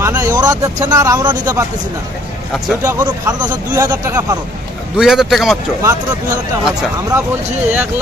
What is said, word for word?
মানে ওরা দিচ্ছে না আর আমরা নিতে পারতেছি না। আচ্ছা, দুইটা গরু ফারত আছে দুই হাজার টাকা ফারত, দুই হাজার টাকা মাত্র মাত্র দুই হাজার টাকা। আচ্ছা, আমরা বলছি এক